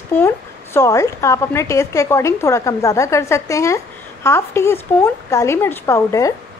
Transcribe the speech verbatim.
Spoon salt, आप अपने test के अकॉर्डिंग थोड़ा कम ज़्यादा कर सकते हैं। हाफ टी स्पून काली मिर्च पाउडर,